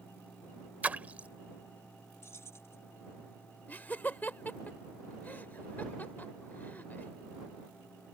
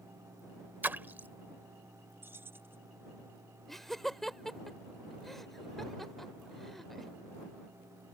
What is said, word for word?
(no speech)